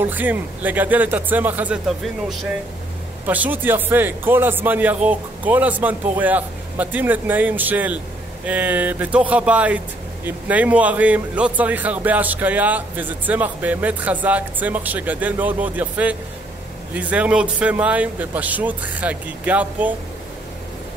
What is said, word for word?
הולכים לגדל את הצמח הזה, תבינו שפשוט יפה, כל הזמן ירוק, כל הזמן פורח, מתאים לתנאים של אה, בתוך הבית, עם תנאים מוארים, לא צריך הרבה השקיה, וזה צמח באמת חזק, צמח שגדל מאוד מאוד יפה, להיזהר מעודפי מים, ופשוט חגיגה פה.